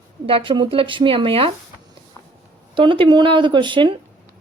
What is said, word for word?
Doctor Muthulakshmi அம்மையார். தொண்ணூற்றி மூணாவது question,